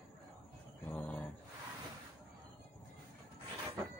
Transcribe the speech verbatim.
어.